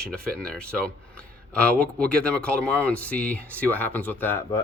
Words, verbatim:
to fit in there. So uh, we'll, we'll give them a call tomorrow and see see what happens with that. But